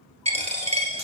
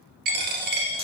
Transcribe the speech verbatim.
(no speech)